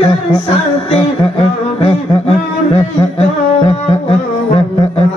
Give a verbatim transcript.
সাথে